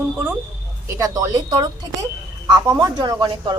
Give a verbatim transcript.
করুন। এটা দলের তরফ থেকে, আপামর জনগণের তরফ